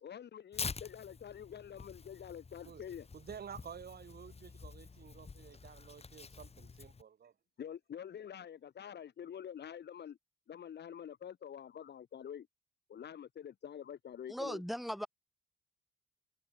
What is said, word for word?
On me Jala Chan Uganda and Jala Chan Kenya. Then I call you will go eating go download something simple. You'll be like a Kasara, you will hide them and them and nine manifesto or Father Shadway. Well, I'm a said it's all about Shadway. No,